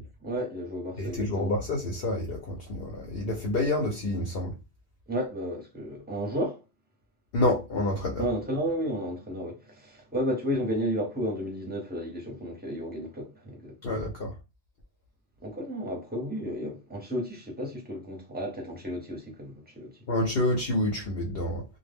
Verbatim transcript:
Ouais, il a joué au Barça. Il était joueur au Barça, c'est ça, il a continué. Voilà. Il a fait Bayern aussi, il me semble. Ouais, bah, parce que. En joueur? Non, en entraîneur. Ah, en entraîneur, oui, en entraîneur, oui. Ouais, bah tu vois, ils ont gagné Liverpool en deux mille dix-neuf, la Ligue des Champions, donc il y a Jürgen Klopp. Exactement. Ouais, d'accord. Donc, non, après, oui, il y a... Ancelotti, je sais pas si je te le compte. Ouais, peut-être Ancelotti aussi, comme Ancelotti. Ancelotti, oui, tu le mets dedans.